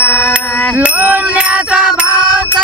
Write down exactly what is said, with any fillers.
लोण्याचा भाव